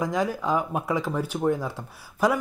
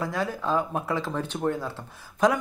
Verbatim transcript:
പറഞ്ഞാൽ ആ മക്കളൊക്കെ മരിച്ചു പോയെന്നർത്ഥം. ഫലം